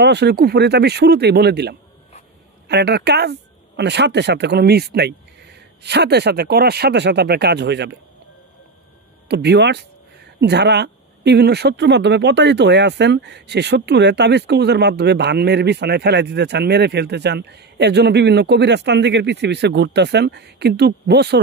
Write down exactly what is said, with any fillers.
সরাসরি কুফরি আমি শুরুতেই বলে দিলাম। আর এটার কাজ মানে সাথে সাথে কোনো মিস নাই, সাথে সাথে করার সাথে সাথে আপনার কাজ হয়ে যাবে। তো ভিউয়ার্স, যারা বিভিন্ন শত্রুর মাধ্যমে প্রতারিত হয়ে আছেন, সেই শত্রুরে তাবিজ কবুজের মাধ্যমে ভান মেরে বিছানায় ফেলাই দিতে চান, মেরে ফেলতে চান, এর জন্য বিভিন্ন কবিরাজ তান্ত্রিকের পিছিয়ে পিছিয়ে ঘুরতেছেন, কিন্তু বছর